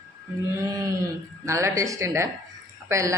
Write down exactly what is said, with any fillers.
നല്ല ടേസ്റ്റ് ഉണ്ട്. അപ്പോൾ എല്ലാ